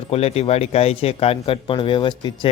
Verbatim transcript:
Quality વાળી ગાય છે, કાનકટ પણ વ્યવસ્થિત છે।